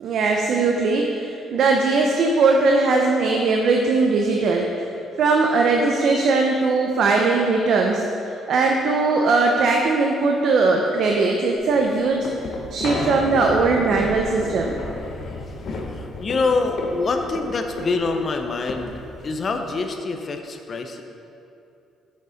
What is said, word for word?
Yeah, absolutely. The G S T portal has made everything digital, from uh, registration to filing returns and to uh, tracking input uh, credits. It's a huge shift from the old manual system. You know, one thing that's been on my mind is how G S T affects pricing.